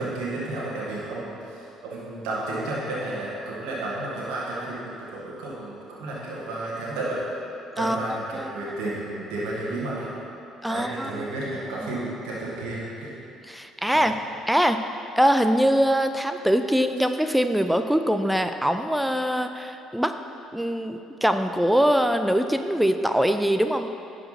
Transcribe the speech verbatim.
phần thi tiếp theo tại vì ông ông tám tiếng theo cái này cũng là đóng một cái vai theo phim rồi cuối cùng cũng là kiểu vai tháng tự Ờ. nhưng mà kiểu người tìm tìm ra những bí mật ấy. Ờ. Đấy thì mới biết là có phim theo tự nhiên. À, à, ờ, hình như ờ, Thám Tử Kiên trong cái phim Người vợ cuối cùng là ổng ờ, bắt ừm, chồng của nữ chính vì tội gì đúng không?